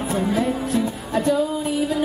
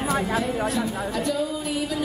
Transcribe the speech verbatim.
I don't even